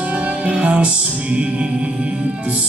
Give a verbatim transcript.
How sweet the